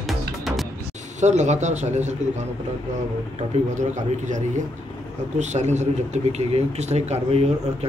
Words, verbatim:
sir लगातार silencer की दुकानों पर ट्रैफिक विभाग द्वारा कार्रवाई की जा रही है, कुछ साइलेंसर भी जब्त भी किए गए, किस तरह की कार्रवाई और क्या